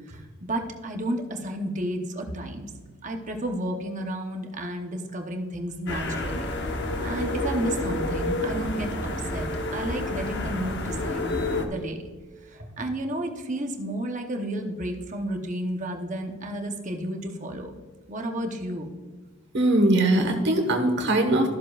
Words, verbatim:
But I don't assign dates or times. I prefer walking around and discovering things naturally. And if I miss something, I don't get upset. I like letting the mood decide the day. And you know, it feels more like a real break from routine rather than another schedule to follow. What about you? Mm, yeah, I think I'm kind of